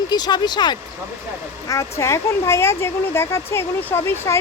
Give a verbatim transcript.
কি সবই ষাট? আচ্ছা, এখন ভাইয়া যেগুলো দেখাচ্ছে এগুলো সবই ষাট